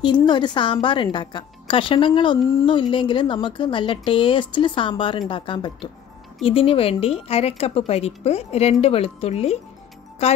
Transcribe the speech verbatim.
ഇന്നൊരു സാമ്പാർ ഉണ്ടാക്കാം. കഷണങ്ങളൊന്നും ഇല്ലെങ്കിലും നമുക്ക് നല്ല ടേസ്റ്റിൽ സാമ്പാർ ഉണ്ടാക്കാൻ പറ്റും. ഇതിന് വേണ്ടി അരക്കപ്പ് പരിപ്പ്, രണ്ട് വെളുത്തുള്ളി, കാൽ